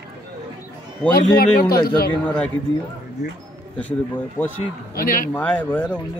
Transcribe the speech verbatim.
पहिले नै उनलाई जग्गामा राखिदियो त्यसरी भएपछि माया भएर उनले